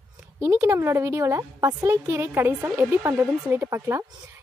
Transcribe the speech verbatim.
இன்றைக்கி நம்மளோட வீடியோவில் பசலைக்கீரை கடைசல் எப்படி பண்ணுறதுன்னு சொல்லிட்டு பார்க்கலாம்.